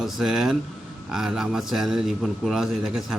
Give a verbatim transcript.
আছেন আর আমার চ্যানেল রিপন কুরাস, এটাকে